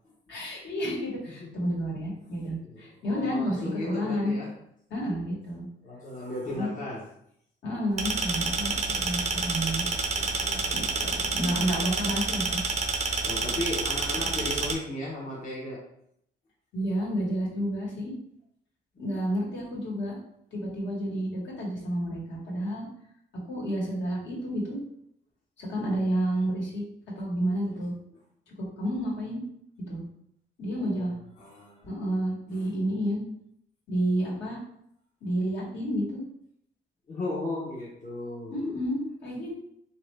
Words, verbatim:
Iya gitu, tunggu di luar ya gitu. Ya udah Oh, nggak usah ikut gitu pulangan. berarti ya. Heeh, gitu. Langsung ambil Heeh, tindakan. heeh, langsung apa tindakannya gitu. Nggak nggak basa-basi lah. Oh, tapi anak-anak jadi sohib nih ya sama Tega. Iya, nggak jelas juga sih. Nggak ngerti aku juga tiba-tiba jadi deket aja sama mereka. Padahal aku ya segalak itu gitu. Misalkan ada yang berisik atau gimana gitu. Cukup kamu ngapain gitu. Dia aja heeh, di iniin, di apa, diliatin gitu. Oh gitu. Mm-mm, kayak gitu.